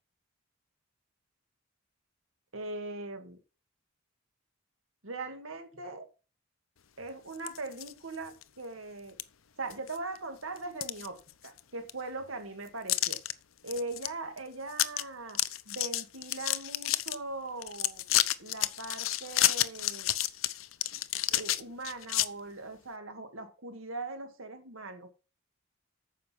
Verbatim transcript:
Eh, realmente es una película que, o sea, yo te voy a contar desde mi óptica, qué fue lo que a mí me pareció. Ella, ella ventila mucho la parte eh, humana o, o sea, la, la oscuridad de los seres humanos